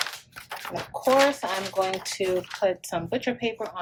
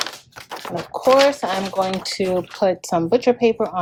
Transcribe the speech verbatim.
And of course, I'm going to put some butcher paper on